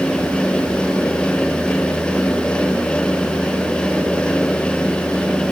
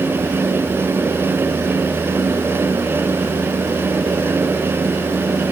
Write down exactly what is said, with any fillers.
(no speech)